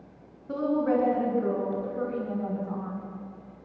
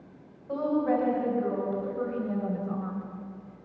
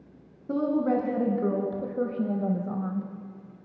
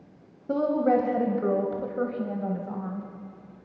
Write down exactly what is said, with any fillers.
The little red-headed girl put her hand on his arm.